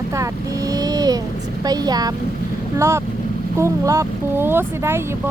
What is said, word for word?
อากาศดีไปยามรอบกุ้งรอบปูสิได้อยู่บ่